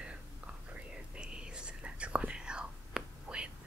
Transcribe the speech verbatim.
over your face, and that's gonna help with